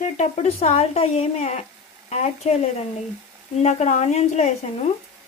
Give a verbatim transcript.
చేసేటప్పుడు సాల్ట్ ఏమి యాడ్ చేయలేదండి, ఇందాక ఆనియన్స్లో వేసాను.